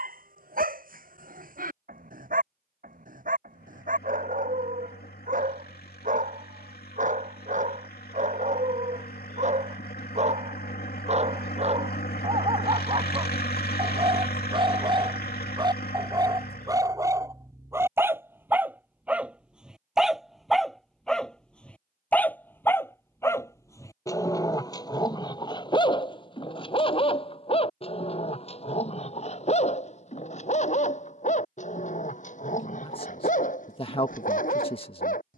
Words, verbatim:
The help of our criticism